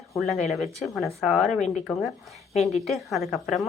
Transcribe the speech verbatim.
உள்ளங்கையில் வச்சு மனசார வேண்டிக்கோங்க. வேண்டிட்டு அதுக்கப்புறமா